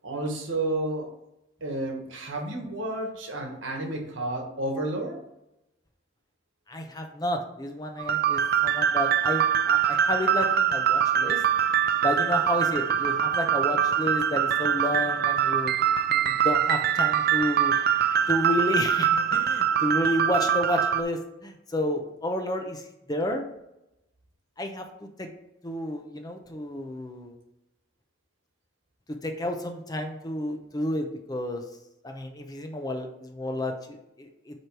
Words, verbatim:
Also, um, have you watched an anime called Overlord? I have not. This one I, is someone that I, I I have it like in a watch list, but you know how is it? You have like a watch list that is so long, and you don't have time to to really to really watch the watch list. So Overlord is there. I have to take to you know to to take out some time to to do it because I mean if it's in a wallet, it's wallet it, it